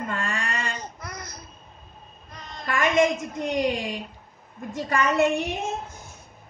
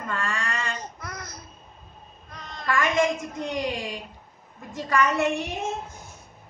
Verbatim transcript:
కాళ్ళు చిట్టి బుజ్జి కాళ్ళు